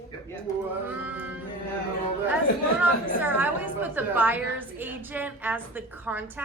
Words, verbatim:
As loan officer, I always put the buyer's agent as the contact.